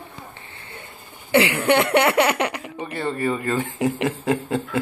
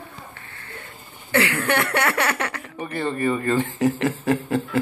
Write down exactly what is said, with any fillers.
Okay, okay, okay, okay.